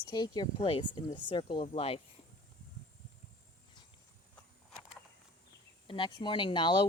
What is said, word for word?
Take your place in the circle of life. The next morning, Nala